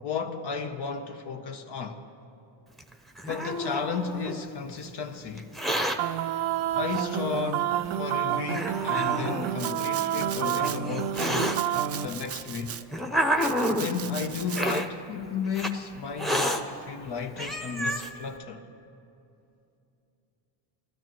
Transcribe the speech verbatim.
what I want to focus on. But the challenge is consistency. I start for a week and then completely forget about it the next week. When I do right, it makes my life feel lighter and less cluttered.